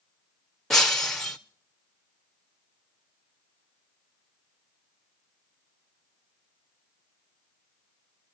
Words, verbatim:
(no speech)